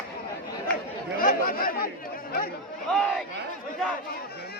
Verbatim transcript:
Hey!